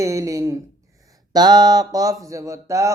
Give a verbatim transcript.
তা কফ যাব তা